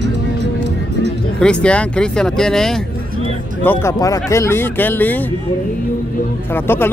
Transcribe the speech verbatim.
Cristian, Cristian la tiene. Toca para Kelly, Kelly. Se la toca.